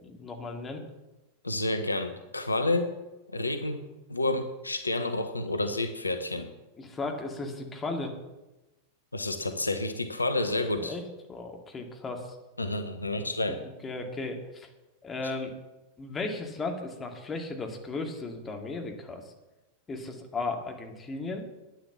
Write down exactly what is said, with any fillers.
nochmal nennen? Sehr gern. Qualle, Regenwurm, Sternrochen oder Seepferdchen? Ich sag, es ist die Qualle. Es ist tatsächlich die Qualle, sehr gut. Echt? Oh, okay, krass. Mhm, nicht schlecht. Okay, okay. Ähm, welches Land ist nach Fläche das größte Südamerikas? Ist es A. Argentinien,